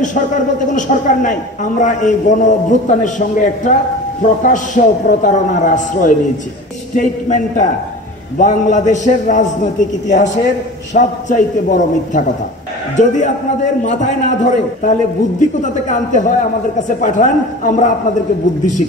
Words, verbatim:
সরকার বলতে কোনো সরকার নাই। আমরা এই গণ অভ্যুত্থানের সঙ্গে একটা প্রকাশ্য প্রতারণার আশ্রয় নিয়েছি। স্টেটমেন্টটা বাংলাদেশের রাজনৈতিক ইতিহাসের সবচাইতে বড় মিথ্যা কথা। যদি আপনাদের মাথায় না ধরে তাহলে বুদ্ধি কোথা থেকে আনতে হয় আমাদের কাছে পাঠান, আমরা আপনাদেরকে বুদ্ধি শিখাই।